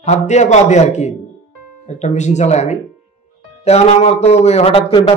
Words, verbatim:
হাত দিয়ে পা দিয়ে আর কি একটা মেশিন চালাই আমি। তখন আমার তো হঠাৎ করে